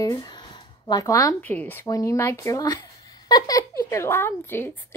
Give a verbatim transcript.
like lime juice when you make your lime, your lime juice.